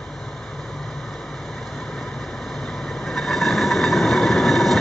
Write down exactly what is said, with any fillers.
(no speech)